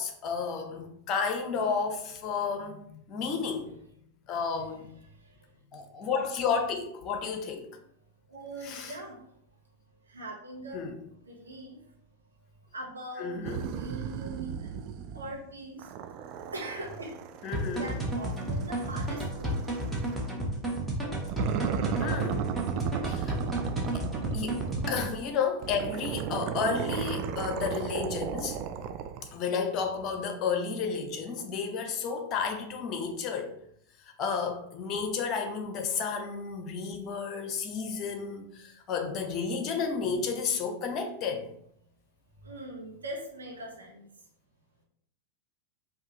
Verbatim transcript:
um, kind of um, meaning. Um, what's your take? What do you think? Uh, yeah, having a belief about meaning or peace can often the hardest part. you, you know, every uh, early uh, the religions, when I talk about the early religions, they were so tied to nature. Uh, nature, I mean the sun, river, season. Uh, the religion and nature is so connected. Hmm, this makes a sense.